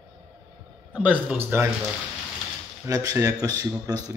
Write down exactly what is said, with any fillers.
A bez dwóch zdań, no, lepszej jakości po prostu